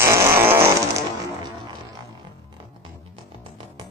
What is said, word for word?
(no speech)